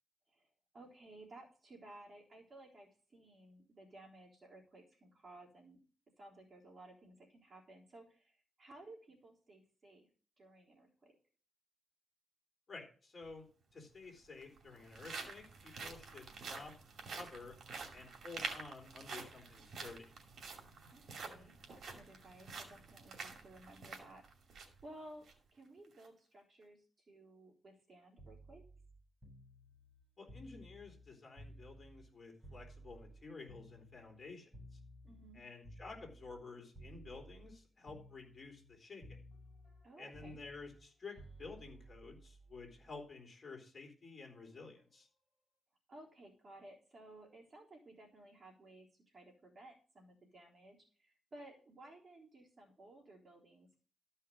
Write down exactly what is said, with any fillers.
Okay, that's too bad. I I feel like I've seen the damage that earthquakes can cause, and it sounds like there's a lot of things that can happen. So, how do people stay safe during an earthquake? Right. So to stay safe during an earthquake, people should drop, cover, and hold on under something sturdy. Okay, that's good advice. I'll definitely have to remember that. Well, can we build structures to withstand earthquakes? Well, engineers design buildings with flexible materials and foundations, hmm and shock absorbers in buildings help reduce the shaking. Oh, And then okay. there's strict building codes which help ensure safety and resilience. Okay, got it. So it sounds like we definitely have ways to try to prevent some of the damage, but why then do some older buildings